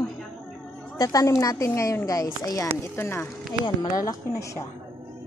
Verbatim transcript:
tatanim natin ngayon guys. Ayan, ito na. Ayan, malalaki na siya.